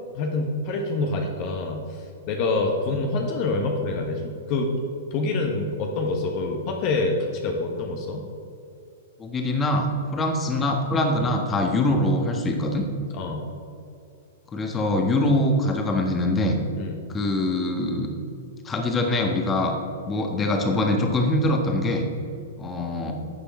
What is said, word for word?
하여튼 팔 일 정도 가니까 내가 돈 환전을 얼마큼 해가야 되지? 그 독일은 어떤 거 써? 그 화폐 가치가 뭐 어떤 거 써? 독일이나 프랑스나 폴란드나 다 유로로 할 수 있거든. 어, 그래서 유로 가져가면 되는데 음, 그 가기 전에 우리가 뭐 내가 저번에 조금 힘들었던 게 어,